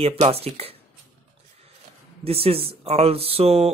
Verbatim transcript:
a plastic. This is also